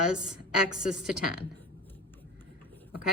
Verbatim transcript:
as x is to ten.